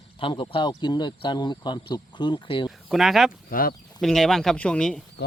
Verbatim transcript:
ทำกับข้าวกินด้วยกันมีความสุขคลื้นเครงคุณอาครับครับเป็นไงบ้างครับช่วงนี้